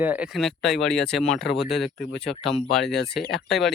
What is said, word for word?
এখানে একটাই বাড়ি আছে মাঠের মধ্যে দেখতে পাচ্ছ একটা বাড়ি আছে একটাই বাড়ি।